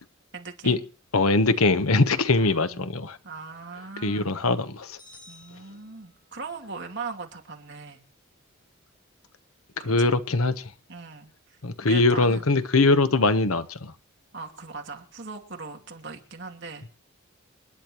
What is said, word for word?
엔드게임? 이, 어, 엔드게임, 엔드게임이 마지막 영화야. 그 아, 이후로는 하나도 안 봤어. 음, 그러면 뭐 웬만한 건 다 봤네. 그치? 그렇긴 하지. 응. 어, 그 근데 이후로는, 나는, 근데 그 이후로도 많이 나왔잖아. 아, 그 맞아. 후속으로 좀 더 있긴 한데,